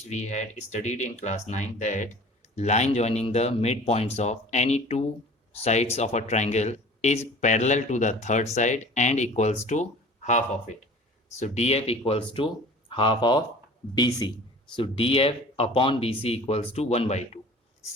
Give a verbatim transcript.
we had studied in class nine that line joining the midpoints of any two sides of a triangle is parallel to the third side and equals to half of it. So D F equals to half of B C. So D F upon B C equals to one by two.